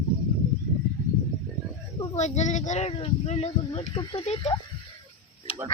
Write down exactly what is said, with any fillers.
Papa, jali karo, benda ko buat ko pa dito.